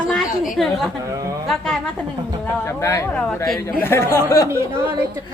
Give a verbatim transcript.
มาทีหนึ่งแล้วเรากลายมาทีหนึ่งแล้วจำได้เราเก่งจำได้เราดีเนาะเลยจะ